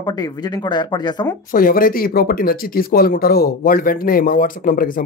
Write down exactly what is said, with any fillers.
Property visiting కూడా ఏర్పాటు చేస్తాము. సో ఎవరైతే ఈ ప్రాపర్టీ నచ్చి తీసుకోవాలనుకుంటారో వాళ్ళు వెంటనే మా వాట్సాప్ నంబర్కి